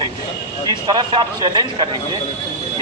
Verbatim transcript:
इस तरह से आप चैलेंज करेंगे